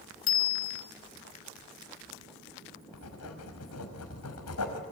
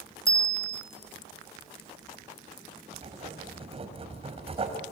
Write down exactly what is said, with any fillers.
(no speech)